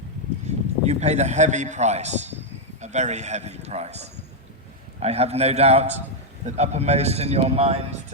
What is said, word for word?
You paid a heavy price, a very heavy price. I have no doubt that uppermost in your minds